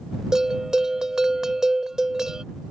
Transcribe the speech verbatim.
(no speech)